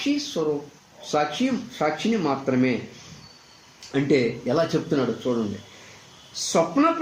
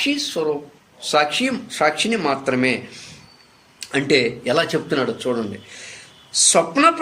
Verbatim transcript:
సాక్షి స్వరూప సాక్షి సాక్షిని మాత్రమే. అంటే ఎలా చెప్తున్నాడు చూడండి. స్వప్న